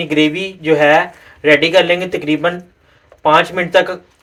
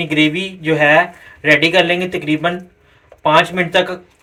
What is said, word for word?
Gravy जो है ready कर लेंगे। तकरीबन पाँच मिनट तक